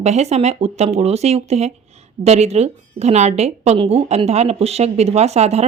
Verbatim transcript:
वह समय उत्तम गुणों से युक्त है। दरिद्र, घनाढ़, पंगु, अंधा, नपुंसक, विधवा, साधारण